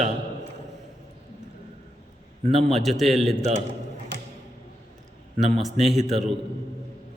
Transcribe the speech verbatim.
ನಮ್ಮ ಜೊತೆಯಲ್ಲಿದ್ದ ನಮ್ಮ ಸ್ನೇಹಿತರು